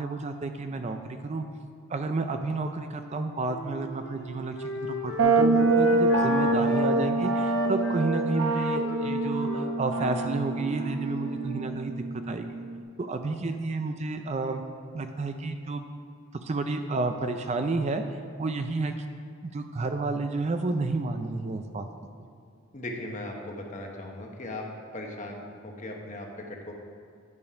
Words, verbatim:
वो चाहते हैं कि मैं नौकरी करूँ। अगर मैं अभी नौकरी करता हूँ, बाद में अगर मैं अपने जीवन लक्ष्य की तरफ बढ़ता हूँ, तो मुझे लगता है कि जब ज़िम्मेदारियाँ आ जाएँगी, तब कहीं न कहीं मुझे ये ये जो अ, फ़ैसले होंगे, ये लेने में मुझे कहीं न कहीं दिक्कत आएगी। तो अभी के लिए मुझे अ, लगता है कि जो सबसे बड़ी अ, परेशानी है, वो यही है कि जो घर वाले जो हैं, वो नहीं मान रहे हैं इस बात को। देखिए, मैं आपको बताना चाहूँगा कि आप परेशान होके अपने आप पे कठोर